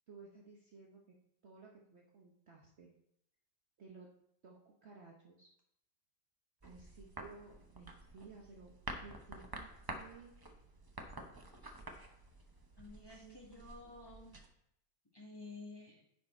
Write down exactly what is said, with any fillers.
Tú estás diciendo que todo lo que tú me contaste de los dos cucarachos han sido mentira, pero definitivamente. Amiga, es que yo, eh,